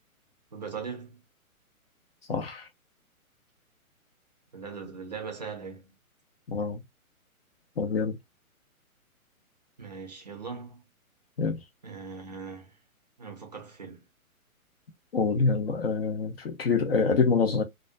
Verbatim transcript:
البريطانيا. صح. لا ده اللعبة سهلة اهي. اه. طب يلا. ماشي يلا. يلا آه... أنا بفكر في فيلم. قول يلا. آه في- كبير، آه قديم ولا صغير؟